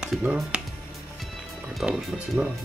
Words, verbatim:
ціна, каталожна ціна.